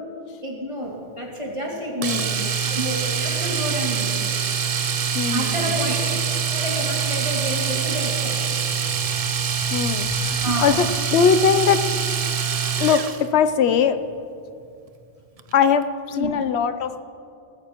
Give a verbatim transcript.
Ignore. That's it. Just ignore. Just ignore and ignore. After a point, like a one letter, they will be Hmm. Also, do you think that, look, if I say I have seen a lot of